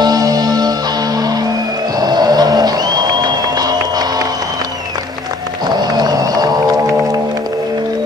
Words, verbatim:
(no speech)